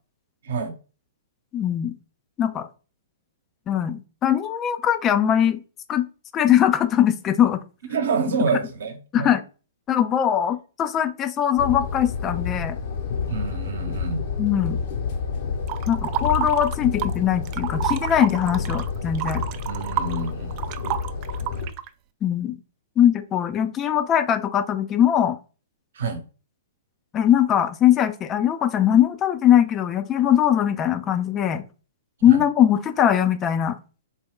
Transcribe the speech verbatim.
はい。うん。なんか、うん。あ、人間関係あんまり作、作れてなかったんですけど、はそうなんですね。はい。い。なんかぼーっとそうやって想像ばっかりしてたんで、うんうんうん。なんか行動がついてきてないっていうか、聞いてないんで話を全然。うん。うんうんうん。なんでこう、焼き芋大会とかあった時も、はい。え、なんか先生が来て、あ、ようこちゃん何も食べてないけど、焼き芋どうぞみたいな感じで、みんなはい。もう持ってたわよみたいな。